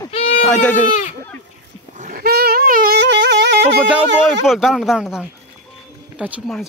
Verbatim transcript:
अच्छा अच्छा ऊपर था ऊपर ऊपर तान तान तान टच मार